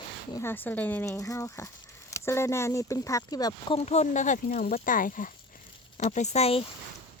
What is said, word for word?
นี่ค่ะสะระแหน่เฮาค่ะสะระแหน่นี่เป็นผักที่แบบคงทนนะคะพี่น้องบ่ตายค่ะเอาไปใส่